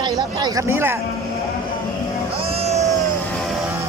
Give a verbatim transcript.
ใกล้แล้วใกล้คันนี้แหละ